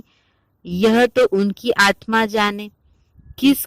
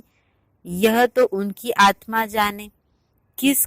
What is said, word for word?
यह तो उनकी आत्मा जाने। किस